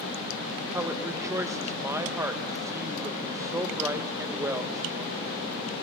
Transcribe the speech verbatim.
How it rejoices my heart to see you looking so bright and well.